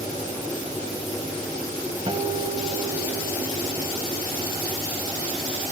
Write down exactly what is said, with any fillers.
(no speech)